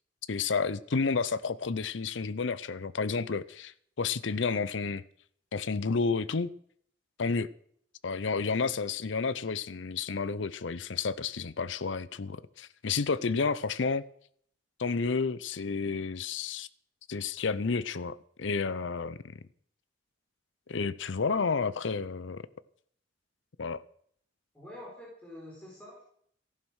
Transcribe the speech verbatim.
C'est ça, tout le monde a sa propre définition du bonheur, tu vois. Genre, par exemple, toi, si t'es bien dans ton, dans ton boulot et tout, tant mieux. Enfin, Il y, en il y en a, ça, il y en a, tu vois, ils sont, ils sont malheureux, tu vois, ils font ça parce qu'ils n'ont pas le choix et tout. euh. Mais si toi, t'es bien, franchement, tant mieux, c'est, c'est ce qu'il y a de mieux, tu vois. Et, euh, et puis voilà, hein, après, euh, voilà. Ouais, en fait, euh, c'est ça.